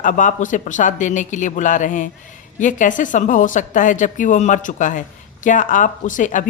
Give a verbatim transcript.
अब आप उसे प्रसाद देने के लिए बुला रहे हैं। ये कैसे संभव हो सकता है जबकि वो मर चुका है? क्या आप उसे अभी